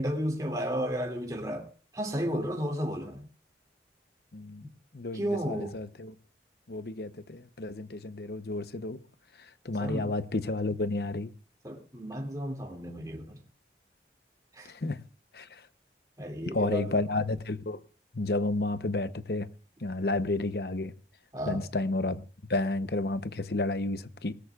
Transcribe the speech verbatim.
Interviews के viva वगैरह जो भी चल रहा है। हाँ सही बोल रहे हो, जोर से बोल रहे हो। हम्म, जो इंग्लिश वाले क्यों? सर थे वो वो भी कहते थे प्रेजेंटेशन दे रहे हो जोर से दो, सर तुम्हारी आवाज़ पीछे वालों को नहीं आ रही। सर मैक्सिमम समझने में ये होता है, ये और एक बार बात। याद है तेरे को, जब हम वहाँ पे बैठे थे लाइब्रेरी के आगे, लंच हाँ टाइम, और अब भयंकर वहाँ पे कैसी लड़ाई हुई सबकी।